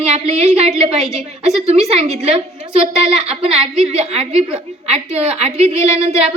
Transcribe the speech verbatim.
आपलं यश गाठलं पाहिजे असं तुम्ही सांगितलं. स्वतःला आपण आठवीत आठवी आठ आठवीत गेल्यानंतर आपण